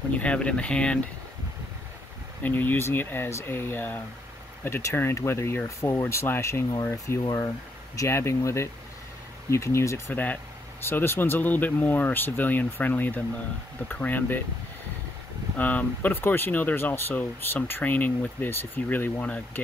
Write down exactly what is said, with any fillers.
when you have it in the hand and you're using it as a, uh, a deterrent, whether you're forward slashing or if you're jabbing with it, you can use it for that. So this one's a little bit more civilian friendly than the, the karambit. Um, but of course, you know, there's also some training with this if you really want to get